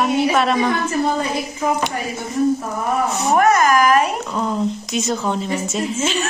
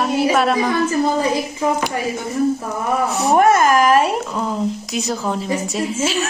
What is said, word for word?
हामी पारामा मान्छे मलाई एक ट्रक चाहिएको थियो नि त हो है अ चिसो खाउने मान्छे